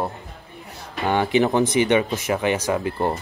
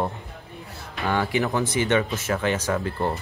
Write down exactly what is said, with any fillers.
uh, kino-consider ko siya, kaya sabi ko